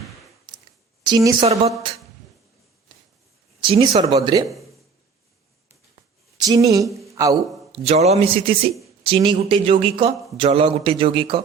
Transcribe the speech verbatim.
ଚିନି ସରବତ ଚିନି ସରବତରେ ଚିନି ଆଉ ଜଳ ମିଶିଥିସି। ଚିନି गोटे यौगिक, जल गोटे यौगिक।